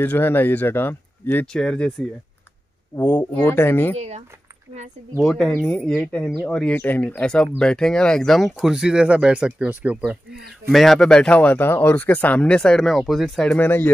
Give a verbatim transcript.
ये जो है ना ये जगह ये चेयर जैसी है, वो वो टहनी वो टहनी ये टहनी और ये टहनी ऐसा बैठेंगे ना एकदम कुर्सी जैसा बैठ सकते हो उसके ऊपर। मैं यहाँ पे बैठा हुआ था और उसके सामने साइड में ऑपोजिट साइड में ना ये